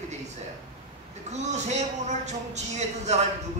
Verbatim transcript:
돼 있어요. 그 세 분을 정치위에 든 사람이 누구?